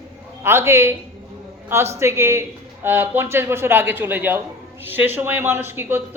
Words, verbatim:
আগে আজ থেকে পঞ্চাশ বছর আগে চলে যাও, সে সময়ে মানুষ কী করত?